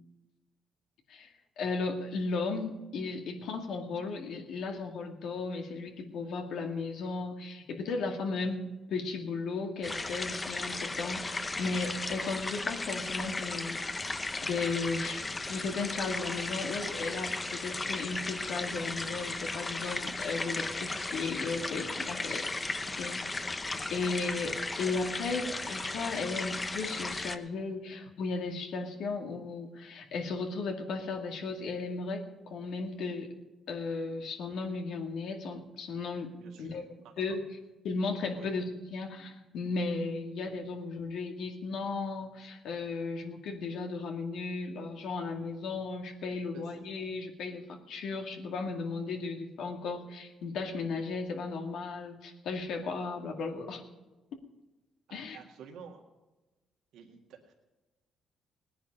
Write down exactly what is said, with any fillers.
Euh, le- l'homme, il, il prend son rôle, il, il a son rôle d'homme et c'est lui qui pourvoit pour la maison. Et peut-être la femme a un petit boulot qu'elle fait de temps en temps, mais elle contribue pas forcément pour, des, pour certaines tâches de la maison où elle a peut-être une petite tâche de la maison, je sais pas, disons, euh, l'électricité et elle fait toute la l'électricité. Et, et après, parfois, elle est un peu surchargée, où il y a des situations où elle se retrouve, elle peut pas faire des choses et elle aimerait quand même que euh, son homme lui vienne en aide, son, son homme Bien sûr. l'aide un peu, Uh-huh. qu'il montre un peu Ouais. de soutien. Mais il y a des hommes aujourd'hui, ils disent non, euh, je m'occupe déjà de ramener l'argent à la maison, je paye le Bien sûr. loyer, je paye les factures, je peux pas me demander de, de faire encore une tâche ménagère, c'est pas normal. Ça, je fais quoi, blablabla. Ah, mais absolument. Et il-